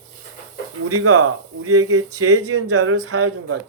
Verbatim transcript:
우리가 우리에게 죄 지은 자를 사하여 준 것